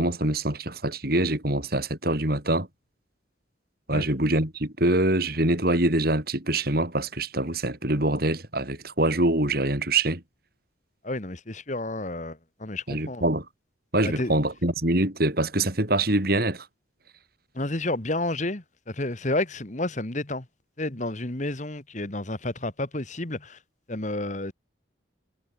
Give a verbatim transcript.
commence à me sentir fatigué. J'ai commencé à sept heures du matin. Ouais, je vais bouger un petit peu. Je vais nettoyer déjà un petit peu chez moi parce que je t'avoue, c'est un peu le bordel avec trois jours où j'ai rien touché. Ah oui, non, mais c'est sûr, hein, euh, Non, mais je Ouais, je vais comprends, hein. prendre. Ouais, je Bah, vais t'es- prendre quinze minutes euh, parce que ça fait partie du bien-être. Non, c'est sûr, bien rangé, ça fait... c'est vrai que c'est- moi, ça me détend. Tu sais, être dans une maison qui est dans un fatras pas possible, ça me...